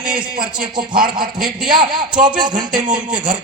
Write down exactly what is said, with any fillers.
ने इस पर्चे को फाड़ कर फेंक दिया। चौबीस घंटे में उनके घर